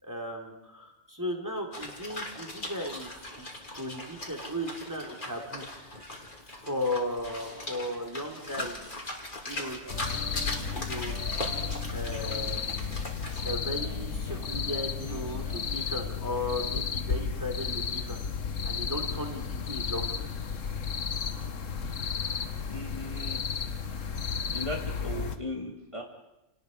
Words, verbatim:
Um, so now is it is it that is prohibited or is it not a taboo for for young guys, you know, to uh, a very secluded, you know, location or maybe very private location and they don't turn it into a job? Mm, in that, oh, in, uh,